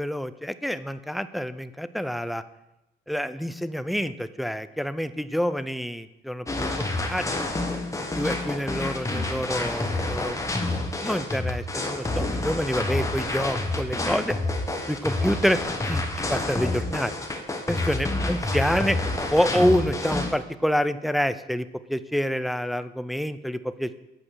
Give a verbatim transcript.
Veloce, è che è mancata è mancata la la la l'insegnamento, cioè chiaramente i giovani sono più portati, più è più nel loro nel loro nel loro no interesse, non lo so, i giovani vabbè coi giochi, con le cose, sui computer ci passa le giornate. Persone anziane o o uno c'ha un particolare interesse, gli può piacere la l'argomento, gli può piac